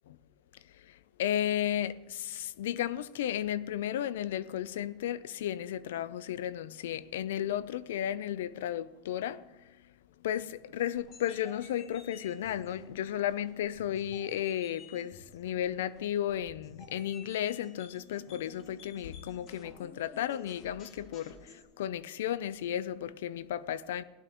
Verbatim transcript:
Eh, s- digamos que en el primero, en el del call center, sí, en ese trabajo sí renuncié. En el otro, que era en el de traductora, pues, resu- pues yo no soy profesional, ¿no? Yo solamente soy eh, pues nivel nativo en, en inglés, entonces pues por eso fue que me, como que me contrataron y digamos que por conexiones y eso, porque mi papá estaba